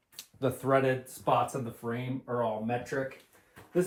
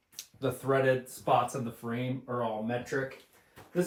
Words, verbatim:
The threaded spots on the frame are all metric.